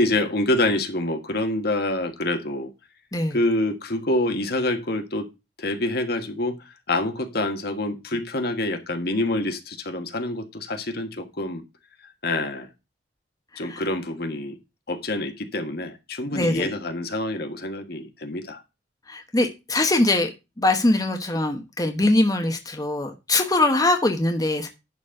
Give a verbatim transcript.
이제 옮겨 다니시고 뭐 그런다 그래도 네. 그 그거 이사 갈 걸 또 대비해 가지고 아무것도 안 사고 불편하게 약간 미니멀리스트처럼 사는 것도 사실은 쪼끔 예 좀 그런 부분이 없지 않아 있기 때문에 충분히 네네. 이해가 가는 상황이라고 생각이 됩니다. 근데 사실 인제 말씀드린 것처럼 그 미니멀리스트로 추구를 하고 있는데